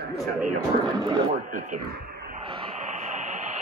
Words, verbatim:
Having a perfect support system.